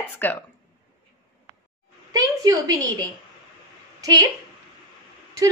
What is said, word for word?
Let's go. Things you'll be needing: tape,